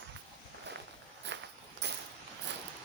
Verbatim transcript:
(no speech)